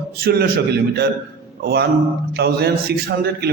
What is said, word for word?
ষোলোশো kilometre one thousand six hundred kilometre